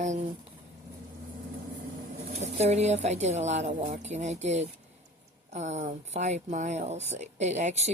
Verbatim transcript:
On the thirtieth, I did a lot of walking. I did um, five miles. It actually